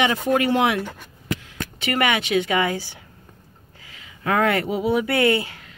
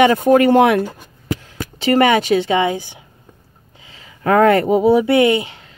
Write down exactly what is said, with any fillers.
out of forty-one. Two matches, guys. Alright, what will it be?